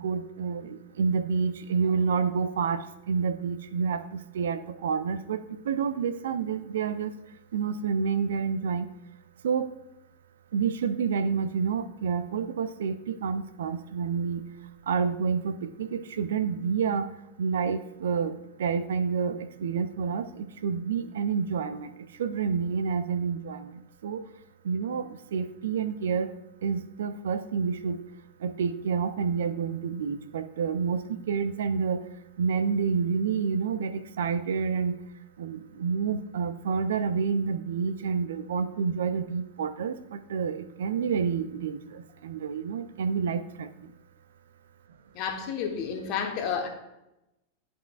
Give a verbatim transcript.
go uh, in the beach, you will not go far in the beach, you have to stay at the corners. But people don't listen, they, they are just, you know, swimming, they're enjoying. So we should be very much, you know, careful, because safety comes first when we are going for picnic. It shouldn't be a life uh, terrifying uh, experience for us. It should be an enjoyment, it should remain as an enjoyment. So, you know, safety and care is the first thing we should uh, take care of when we are going to beach. But uh, mostly kids and uh, men, they usually, you know, get excited and um, move uh, further away in the beach and uh, want to enjoy the deep waters. But uh, it can be very dangerous, and uh, you know, it can be life threatening. Absolutely. In fact, uh,